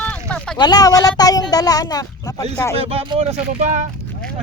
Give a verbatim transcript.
Wala, wala tayong dala, anak, na pagkain. Ayun, sa baba mo, nasa baba.